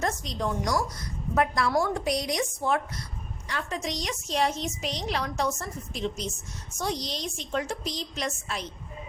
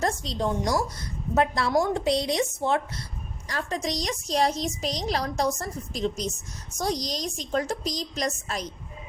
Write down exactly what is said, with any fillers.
interest we don't know, but the amount paid is what? After three years here he is paying eleven thousand fifty rupees. So A is equal to P plus I.